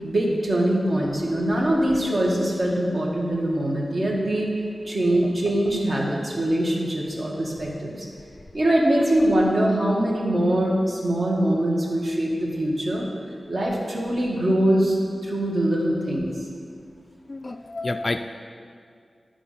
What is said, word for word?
big turning points. You know, none of these choices felt important in the moment, yet they cha- changed habits, relationships, or perspectives. You know, it makes me wonder how many more small moments will shape the future. Life truly grows through the little things. Yep, I